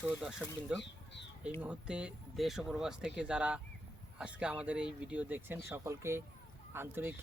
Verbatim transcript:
তো দর্শকবৃন্দ, এই মুহূর্তে দেশ ও প্রবাস থেকে যারা আজকে আমাদের এই ভিডিও দেখছেন সকলকে আন্তরিক